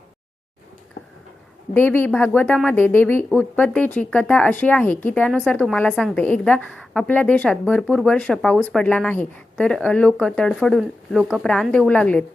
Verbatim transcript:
देवी भागवतामध्ये देवी उत्पत्तीची कथा अशी आहे की त्यानुसार तुम्हाला सांगते, एकदा आपल्या देशात भरपूर वर्ष पाऊस पडला नाही, तर लोक तडफडून लोक प्राण देऊ लागलेत.